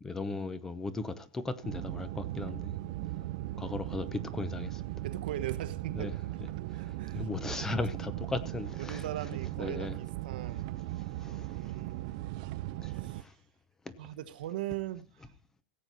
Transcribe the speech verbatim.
네, 너무 이거 모두가 다 똑같은 대답을 할 것 같긴 한데 과거로 가서 비트코인 사겠습니다. 비트코인을 사신다. 네, 네. 모든 사람이 다 똑같은. 모든 사람이 거의 네. 비슷한. 아, 근데 저는